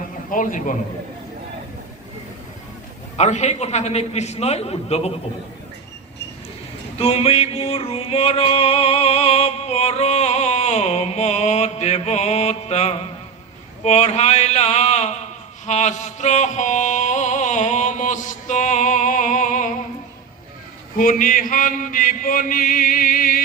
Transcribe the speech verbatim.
সফল জীৱন হ'ব। আৰু সেই কথাখিনি কৃষ্ণই উদ্ধৱক ক'ব, তুমি গুৰু মৰ পৰম দেৱতা, পঢ়াইলা শাস্ত্ৰ সমস্ত, শুনি শান্তিপনি